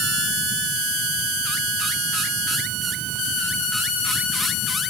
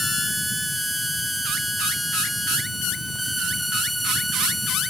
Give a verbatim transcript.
(no speech)